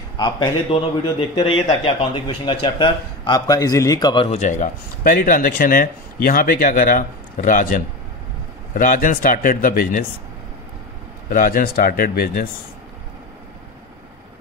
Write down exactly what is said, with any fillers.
आप पहले दोनों वीडियो देखते रहिए ताकि अकाउंटिंग फिशिंग का चैप्टर आपका इजीली कवर हो जाएगा। पहली ट्रांजैक्शन है, यहाँ पे क्या करा, राजन राजन started the business, Rajan started business